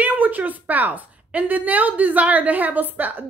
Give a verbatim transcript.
with your spouse, and then they'll desire to have a spouse.